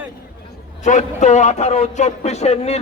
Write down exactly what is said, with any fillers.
চোদ্দ আঠারো চব্বিশের